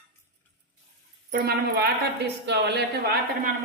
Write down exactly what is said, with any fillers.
ఇప్పుడు మనం వాటర్ తీసుకోవాలి. అంటే వాటర్ మనం